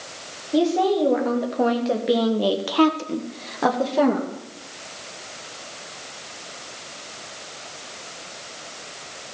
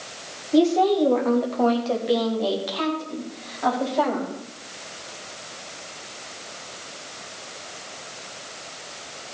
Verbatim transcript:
You say you were on the point of being made captain of the firm.